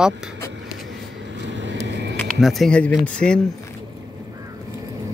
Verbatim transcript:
Up. Nothing has been seen.